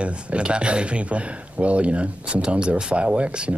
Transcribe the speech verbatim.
with, with that many people? Well, you know, sometimes there are fireworks, you know.